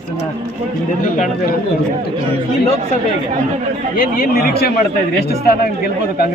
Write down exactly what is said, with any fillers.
ಈ ಲೋಕಸಭೆಗೆ ಏನ್ ಏನ್ ನಿರೀಕ್ಷೆ ಮಾಡ್ತಾ ಇದ್ರಿ? ಎಷ್ಟು ಸ್ಥಾನ ಗೆಲ್ಬಹುದು ಕಾಂಗ್ರೆಸ್?